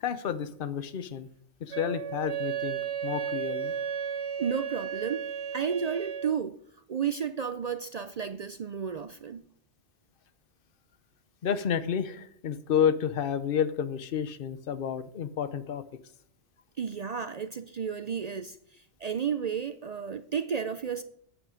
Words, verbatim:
Thanks for this conversation. It really helped me think more clearly. No problem. I enjoyed it too. We should talk about stuff like this more often. Definitely, it's good to have real conversations about important topics. Yeah, it's, it really is. Anyway, uh, take care of yourself.